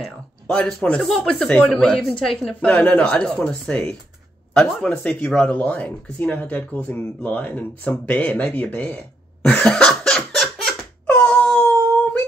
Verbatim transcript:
now. Well, I just want to. So what was the point of me even taking a photo? No, no, no. I just want to see. I just what? want to see if you ride a lion, because you know how Dad calls him lion, and some bear, maybe a bear.